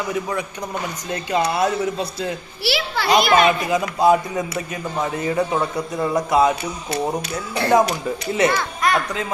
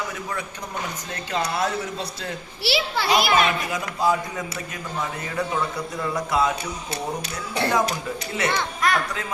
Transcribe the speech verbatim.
വരുമ്പോഴൊക്കെ നമ്മുടെ മനസ്സിലേക്ക് ആര് വരും ഫസ്റ്റ്? ആ പാട്ട്. കാരണം പാട്ടിൽ എന്തൊക്കെയുണ്ട്? മഴയുടെ തുടക്കത്തിലുള്ള കാറ്റും കോറും എല്ലാം ഉണ്ട് ഇല്ലേ? അത്രയും